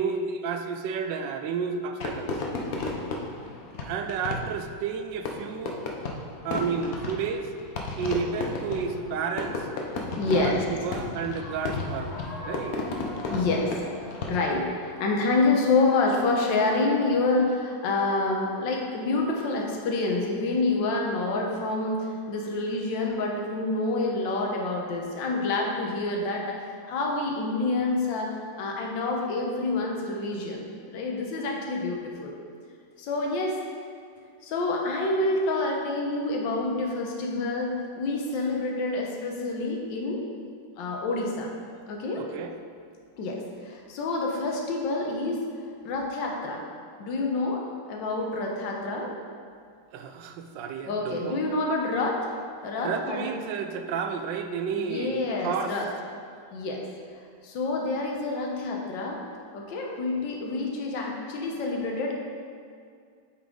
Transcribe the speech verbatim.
as you said, uh, removes obstacles. And after staying a few, I mean, few days, he returned to his parents, God's Yes. work and God's purpose. Right? Yes, right. And thank you so much for sharing your um, like beautiful experience. Even you are not from this religion, but you know a lot about this. I'm glad to hear that how we Indians uh, uh, adopt everyone's religion. Right? This is actually beautiful. So yes, so I will ta- tell you about the festival we celebrated especially in uh, Odisha. Okay. Okay. Yes. So the festival is Rath Yatra. Do you know about Rath Yatra? Sorry, I don't Okay. Do you know. know about Rath? Rath Rath? means uh, it's a travel, right? Any Yes, horse. Rath. Yes. So there is a Rath Yatra, okay, which which is actually celebrated